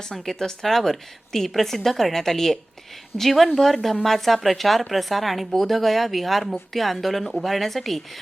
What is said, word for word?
संकेतस्थळावर ती प्रसिद्ध करण्यात आली आहे। जीवनभर धम्माचा प्रचार प्रसार आणि बोधगया विहार मुक्ती आंदोलन उभारण्यासाठी